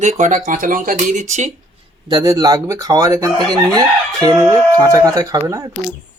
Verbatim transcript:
দিয়ে কটা কাঁচা লঙ্কা দিয়ে দিচ্ছি, যাদের লাগবে খাওয়ার এখান থেকে নিয়ে খেয়ে নেবে, কাঁচা কাঁচা খাবে না, একটু